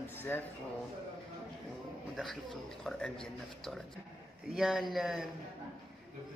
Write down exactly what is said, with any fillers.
بزاف وداخل في القرآن ديالنا في التراث. هي